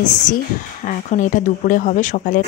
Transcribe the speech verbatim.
এসছি। এখন এটা দুপুরে হবে, সকালের